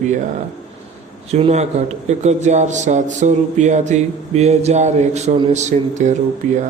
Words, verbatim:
રૂપિયા, જુનાગઢ એક હજાર સાતસો રૂપિયાથી બે હજાર એકસો ને સિત્તેર રૂપિયા।